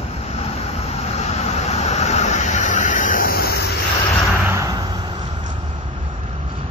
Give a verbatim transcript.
(no speech)